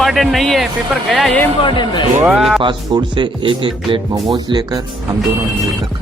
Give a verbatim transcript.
Important नहीं है, paper गया ये इम्पोर्टेंट है। फास्ट फूड से एक एक प्लेट मोमोज लेकर हम दोनों ने मिलकर